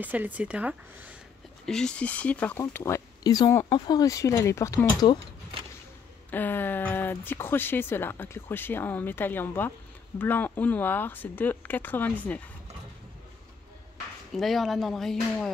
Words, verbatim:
et cetera. Juste ici, par contre, ouais, ils ont enfin reçu là les porte-manteaux. Euh, dix crochets, ceux-là, avec les crochets en métal et en bois, blanc ou noir, c'est deux quatre-vingt-dix-neuf. D'ailleurs, là dans le rayon. Euh,